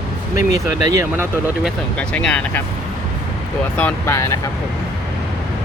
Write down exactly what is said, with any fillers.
ไม่มีส่วนใดยื่นออกมานอกตัวรถยกเว้นส่วนของการใช้งานนะครับตัวซ่อนปลายนะครับผม